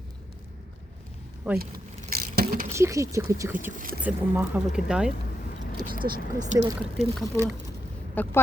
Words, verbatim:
Ой. Тихо, тихо, тихо, тихо. Це бумага викидаю. Це щоб красива картинка була. Так,